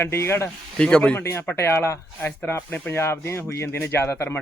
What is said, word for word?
ਚੰਡੀਗੜ੍ਹ ਠੀਕ ਹੈ ਬਾਈ, ਮੰਡੀਆਂ ਪਟਿਆਲਾ, ਇਸ ਤਰ੍ਹਾਂ ਆਪਣੇ ਪੰਜਾਬ ਦੀਆਂ ਹੋਈ ਜਾਂਦੀਆਂ ਨੇ ਜ਼ਿਆਦਾਤਰ।